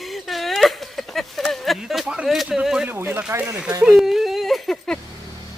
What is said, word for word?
ही तर फार पडली भाऊ, हिला काय झालं काय